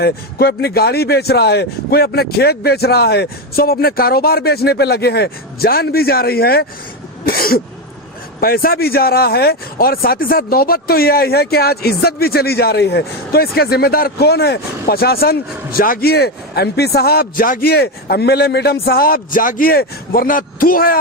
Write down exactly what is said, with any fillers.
है, कोई अपनी गाड़ी बेच रहा है, कोई अपने खेत बेच रहा है, सब अपने कारोबार बेचने पे लगे हैं। जान भी जा रही है, पैसा भी जा रहा है और साथ ही साथ नौबत तो ये आई है कि आज इज्जत भी चली जा रही है। तो इसके जिम्मेदार कौन है? प्रशासन जागिए, एमपी साहब जागिए, एमएलए मैडम साहब जागिए, वरना तू है